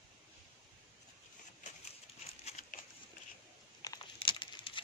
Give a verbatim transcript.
(no speech)